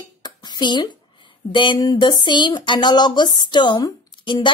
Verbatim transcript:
field, then the same analogous term in that